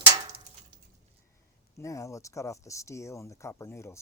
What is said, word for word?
Now let's cut off the steel and the copper noodles.